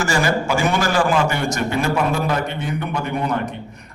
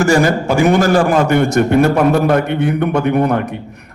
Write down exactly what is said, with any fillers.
തന്നെ പതിമൂന്നല്ല എറണാകുളത്ത് വെച്ച്, പിന്നെ പന്ത്രണ്ടാക്കി, വീണ്ടും പതിമൂന്നാക്കി.